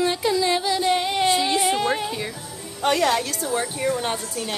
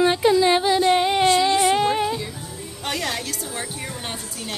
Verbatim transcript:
I can never dance. She used to work here. Oh yeah, I used to work here when I was a teenager.